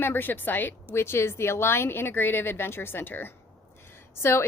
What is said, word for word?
membership site, which is the Align Integrative Adventure Center. So